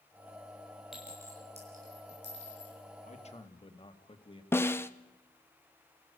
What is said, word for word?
I turned, but not quickly enough.